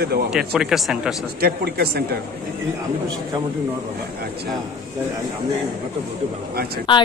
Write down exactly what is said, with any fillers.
TET পরীক্ষার centre sir. TET পরীক্ষার centre. আমি তো শিক্ষামন্ত্রী নয় বাবা। আচ্ছা, আমি এই ব্যাপারটা বলতে পারবো। আচ্ছা।